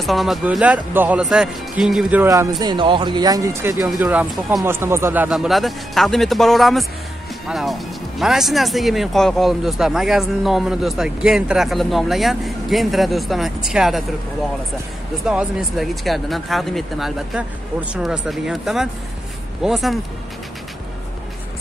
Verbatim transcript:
Salomat bo'linglar. Xudo xolasa keyingi videolarimizni endi oxirgi yangi chiqadigan videolarimiz Qo'qon moshina bozorlaridan bo'ladi. Taqdim etib boraveramiz. Mana mana shu narsaga men qoyil qoldim do'stlar. Magazin nomini do'stlar Gentra qilib nomlagan. Gentra do'stlar mana ichkarida turibdi xudo xolasa. Do'stlar hozir men sizlarga ichkaridan ham taqdim etdim albatta. O'rishini urasizlar degan umiddaman. Bo'lmasam